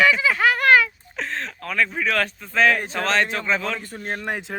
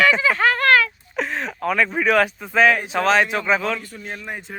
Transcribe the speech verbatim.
অনেক ভিডিও আসতেছে, সবাই চোখ রাখুন। কিছু নিয়েন না।